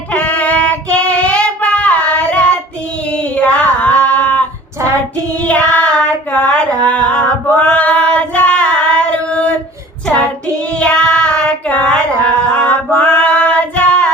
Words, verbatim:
ठके बरतिया छठिया करबो जरूर छठिया करबो